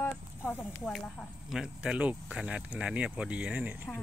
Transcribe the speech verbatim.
ก็พอสมควรแล้วค่ะแต่ลูกขนาดขนาดนี้พอดีนะเนี่ย